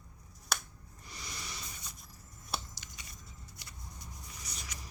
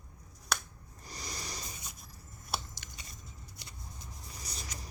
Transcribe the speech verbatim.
(no speech)